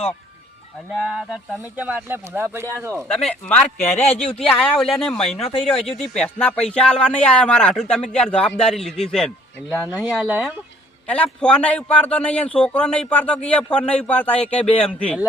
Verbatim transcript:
અલ્યા તમે કેમ આટલે ભૂલા પડ્યા છો? તમે માર ઘરે હજી ઉઠી આયા ઓલ્યા ને મહિનો થઈ રહ્યો હજી ઉઠી પેસના પૈસા આલવા નહીં આયા મારા હાટુ. તમે ત્યારે જવાબદારી લીધી છે એટલે નહીં આલ્યા એમ? એટલે ફોન નહીં ઉપાડતો નહીં, છોકરો નહીં ઉપાડતો કે ફોન નહીં ઉપાડતા એ કે બે એમથી.